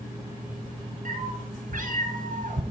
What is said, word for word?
(no speech)